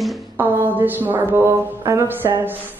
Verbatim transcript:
All this marble. I'm obsessed.